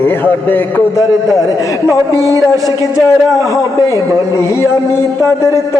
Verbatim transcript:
হবে কোদার দার নবীর আশিক যারা হবে বলি আমি তাদের।